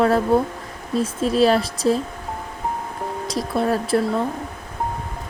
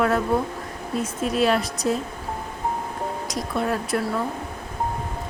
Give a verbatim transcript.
করাবো। মিস্ত্রি আসছে ঠিক করার জন্য।